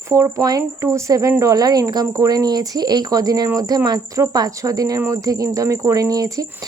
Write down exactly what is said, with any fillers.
Four point two seven dollar income করে নিয়েছি এই কদিনের মধ্যে, মাত্র পাঁচ ছ দিনের মধ্যে কিন্তু আমি করে নিয়েছি।